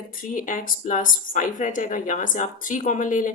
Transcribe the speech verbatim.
three x plus five रह जाएगा, यहाँ से आप थ्री कॉमन ले लें